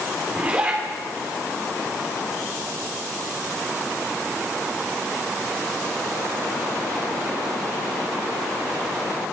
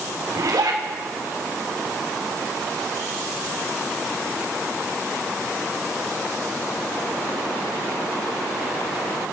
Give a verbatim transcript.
(no speech)